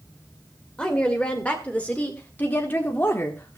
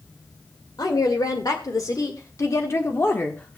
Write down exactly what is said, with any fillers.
I merely ran back to the city to get a drink of water,